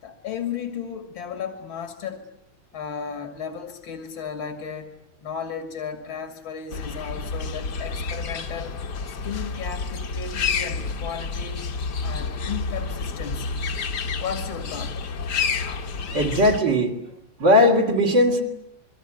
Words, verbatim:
The every to develop master uh, level skills uh, like a knowledge uh, transfer is, is also that experimental skill can increase and quality and inconsistency. What's your thought? Exactly. While with missions,